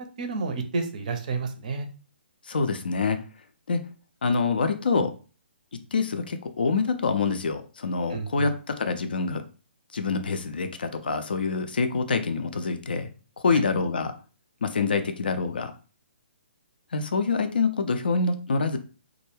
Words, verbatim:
っていうのも一定数いらっしゃいますね。そうですね。で、あの、割と一定数が結構多めだとは思うんですよ。その、こうやうんうん。ったから自分が自分のペースでできたとか、そういう成功体験に基づいて、故意だはい。ろうが、まあ、潜在的だろうが、そういう相手のこう土俵にの乗らず